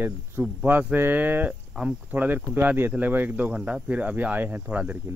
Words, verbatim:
सुबह से हम थोड़ा देर खुटका दिए थे, लगभग एक दो घंटा, फिर अभी आए हैं थोड़ा देर के लिए।